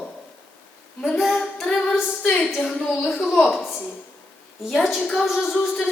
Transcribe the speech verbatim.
Мене три версти тягнули хлопці. Я чекав вже зустріч